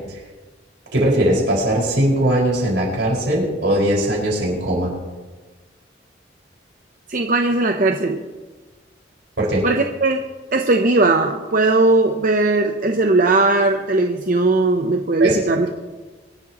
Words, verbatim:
¿Qué prefieres, pasar cinco años en la cárcel o diez años en coma? Cinco años en la cárcel. ¿Por qué? Porque eh, estoy viva, puedo ver el celular, televisión, me puede Pues, visitar.